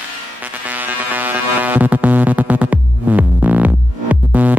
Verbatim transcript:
(no speech)